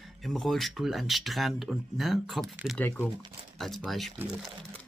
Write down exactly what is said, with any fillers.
im Rollstuhl an den Strand und ne, Kopfbedeckung als Beispiel.